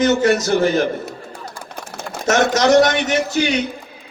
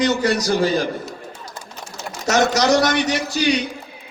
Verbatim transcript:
Cancel হয়ে যাবে। তার কারণ আমি দেখছি